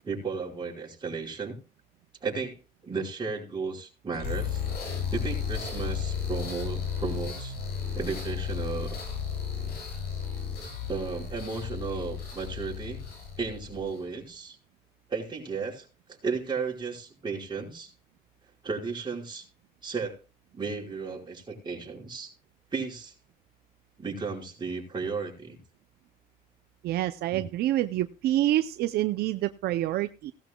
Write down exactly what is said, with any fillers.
people avoid escalation. I think the shared goals matters. Do you think Christmas promo promotes educational, um, emotional maturity in small ways? I think yes. It encourages patience. Traditions set behavioral expectations. Peace becomes the priority. Yes, I agree with you. Peace is indeed the priority.